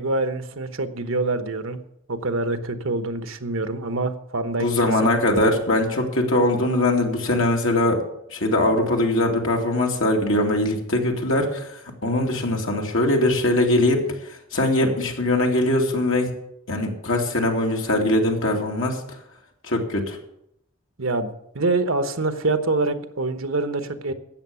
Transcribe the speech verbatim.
Maguire'ın üstüne çok gidiyorlar diyorum. O kadar da kötü olduğunu düşünmüyorum ama Van Bu Dijk zamana kesinlikle. kadar ben çok kötü olduğunu, ben de bu sene mesela şeyde Avrupa'da güzel bir performans sergiliyor ama ligde kötüler. Onun dışında sana şöyle bir şeyle geleyim. Sen yetmiş milyona geliyorsun ve yani kaç sene boyunca sergilediğin performans çok kötü. Ya bir de aslında fiyat olarak oyuncuların da çok et,